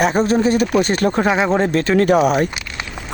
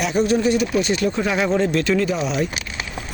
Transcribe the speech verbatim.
এক একজনকে যদি পঁচিশ লক্ষ টাকা করে বেতনই দেওয়া হয়